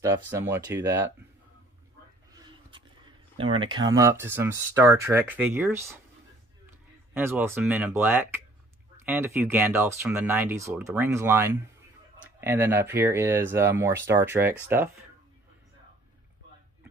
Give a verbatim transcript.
stuff similar to that. Then we're going to come up to some Star Trek figures, as well as some Men in Black, and a few Gandalfs from the nineties Lord of the Rings line. And then up here is uh, more Star Trek stuff.